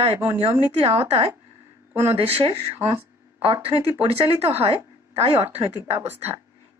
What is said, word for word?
এবং নিয়মনীতির আওতায় কোনো দেশের অর্থনীতি পরিচালিত হয় তাই অর্থনৈতিক ব্যবস্থা।